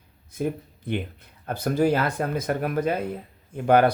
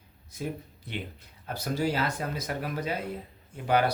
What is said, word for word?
सिर्फ ये। अब समझो यहाँ से हमने सरगम बजाया, ये ये बारह